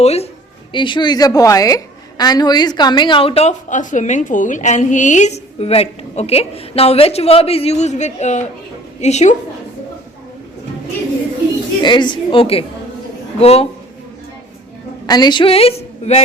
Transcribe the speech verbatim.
Ishu is a boy and who is coming out of a swimming pool and he is wet. Okay. Now which verb is used with uh, Ishu? Is okay. Go. And Ishu is wet.